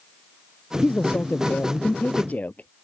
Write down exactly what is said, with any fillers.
He's a fucking bro. He can take a joke.